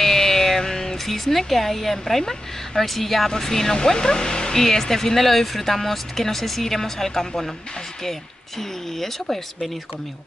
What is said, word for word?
eh, cisne que hay en Primark, a ver si ya por fin lo encuentro y este fin de lo disfrutamos, que no sé si iremos al campo o no, así que si eso pues venid conmigo.